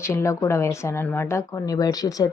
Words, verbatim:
చిన్లో కూడా వేసాను అనమాట. కొన్ని బెడ్షీట్స్ అయితే